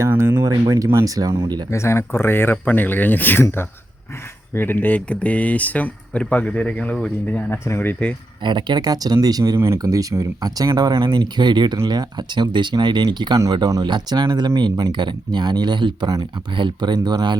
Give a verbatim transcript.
ആണെന്ന് പറയുമ്പോൾ എനിക്ക് മനസ്സിലാവണം കൂടിയില്ല. അങ്ങനെ കുറേയേറെ പണികൾ കഴിഞ്ഞിരിക്കുന്നുണ്ടോ. വീടിൻ്റെ ഏകദേശം ഒരു പകുതി വരെയൊക്കെയുള്ള ഓടിയുണ്ട്. ഞാൻ അച്ഛനും കൂടിയിട്ട് ഇടയ്ക്കിടയ്ക്ക് അച്ഛനും ദേഷ്യം വരും, എനിക്കും ദേഷ്യം വരും. അച്ഛൻ കണ്ട പറയണമെന്ന് എനിക്ക് ഐഡിയ കിട്ടുന്നില്ല. അച്ഛൻ ഉദ്ദേശിക്കുന്ന ഐഡിയ എനിക്ക് കൺവേർട്ട് ആവണമില്ല. അച്ഛനാണ് ഇതിലെ മെയിൻ പണിക്കാരൻ, ഞാനിതിലെ ഹെൽപ്പറാണ്. അപ്പോൾ ഹെൽപ്പർ എന്ത് പറഞ്ഞാലും